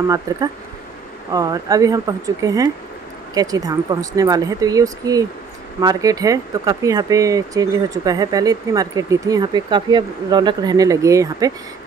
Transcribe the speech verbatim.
मात्र का। और अभी हम पहुंच चुके हैं कैची धाम, पहुंचने वाले हैं। तो ये उसकी मार्केट है। तो काफ़ी यहाँ पे चेंज हो चुका है, पहले इतनी मार्केट नहीं थी यहाँ पे, काफ़ी अब रौनक रहने लगी है यहाँ पे।